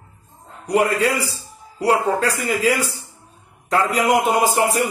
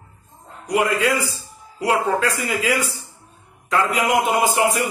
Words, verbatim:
who are against, who are protesting against Karbi Anglong Autonomous Council.